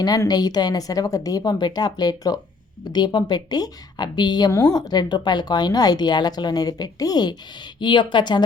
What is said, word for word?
అయినా నెయ్యితో అయినా సరే ఒక దీపం పెట్టి ఆ ప్లేట్లో దీపం పెట్టి ఆ బియ్యము రెండు రూపాయల కాయిన్ ఐదు యాలకులు అనేది పెట్టి ఈ యొక్క చంద్ర